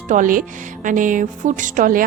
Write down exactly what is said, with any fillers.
স্টলে মানে ফুড স্টলে